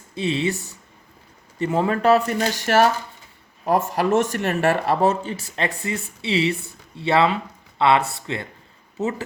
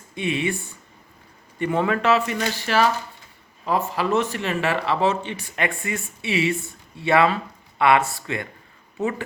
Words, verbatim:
is the moment of inertia of hollow cylinder about its axis is m r square. Put